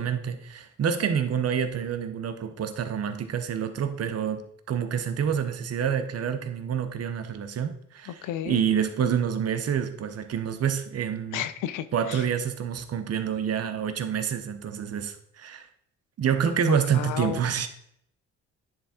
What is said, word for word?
No es que ninguno haya tenido ninguna propuesta romántica hacia el otro, pero como que sentimos la necesidad de aclarar que ninguno quería una relación. Ok. Y después de unos meses, pues aquí nos ves. En cuatro días estamos cumpliendo ya ocho meses, entonces es, yo creo que es bastante tiempo Wow. así.